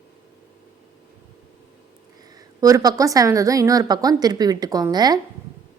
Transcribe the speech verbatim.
ஒரு பக்கம் செவந்ததும் இன்னொரு பக்கம் திருப்பி விட்டுக்கோங்க.